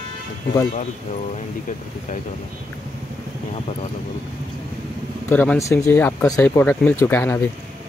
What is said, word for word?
Bulb indicator की size वाला यहाँ पर वाला बल्ब। तो रमन सिंह जी आपका सही प्रोडक्ट मिल चुका है ना अभी?